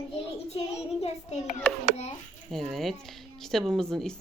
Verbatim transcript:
İçeriğini göstereyim size. Evet. Kitabımızın ismi